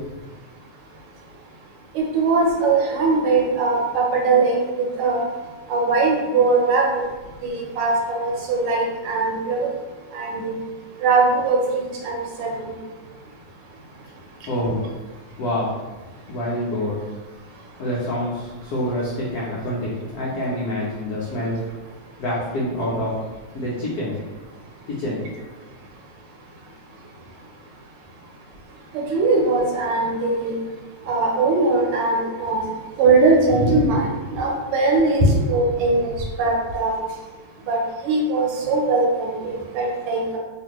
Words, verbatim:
It was a handmade uh, pappardelle with a, a white boar ragu. The pasta was so light and fluffy, and the ragu was rich and savory. Oh, wow, wild boar. That sounds so rustic and authentic. I can imagine the smell wafting out of the chicken kitchen. It really was, and the uh, owner and uh, older gentleman now barely spoke English, but uh, but he was so welcoming. It felt like a